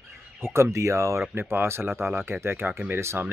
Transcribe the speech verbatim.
हुक्म दिया और अपने पास अल्लाह ताला कहता है कि आके मेरे सामने